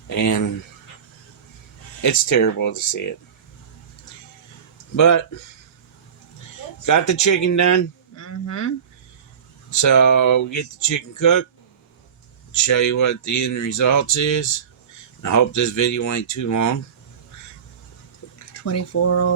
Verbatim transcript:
And it's terrible to see it. But got the chicken done. Mm-hmm. So get the chicken cooked. Show you what the end result is. I hope this video ain't too long. twenty-four